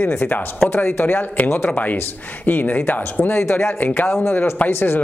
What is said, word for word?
necesitabas otra editorial en otro país y necesitabas una editorial en cada uno de los países